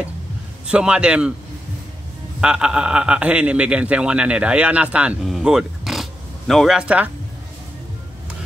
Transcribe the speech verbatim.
some of them are, are, are, are enemy against one another. You understand? Mm. Good. Now, Rasta,